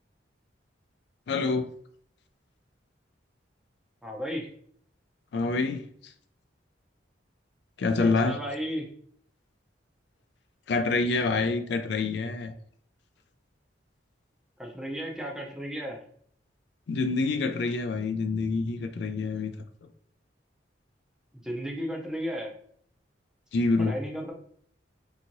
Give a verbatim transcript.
Hello. हाँ भाई। हाँ भाई, क्या चल रहा कैसा है है? भाई? कट रही है भाई, कट रही है। कट रही है? क्या कट रही है? जिंदगी कट रही है भाई, जिंदगी की कट रही है अभी तक तो। जिंदगी कट रही है? जी ब्रो। पढ़ाई नहीं कर रहा?